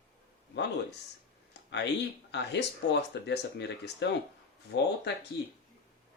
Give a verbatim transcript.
valores. Aí a resposta dessa primeira questão volta aqui